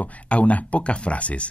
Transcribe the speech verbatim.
a unas pocas frases.